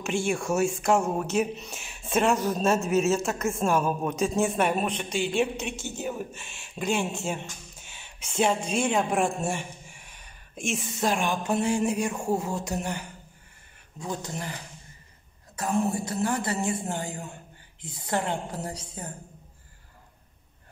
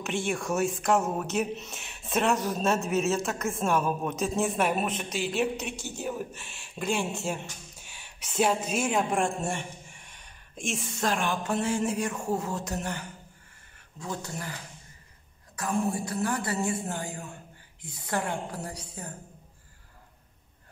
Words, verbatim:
Приехала из Калуги, сразу на дверь, я так и знала, вот, это не знаю, может, это электрики делают. Гляньте, вся дверь обратно исцарапанная наверху, вот она, вот она. Кому это надо, не знаю, исцарапана вся.